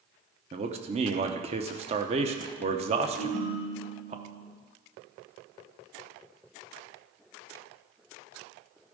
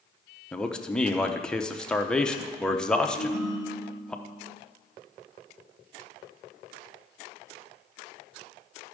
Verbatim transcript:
It looks to me like a case of starvation or exhaustion.